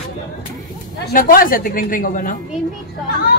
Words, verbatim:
Nakuha siya tigring-ring o ba no? Baby ka.